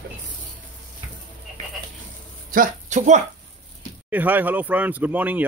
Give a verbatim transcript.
자, 촉골! Hey, hi, hello friends, good morning.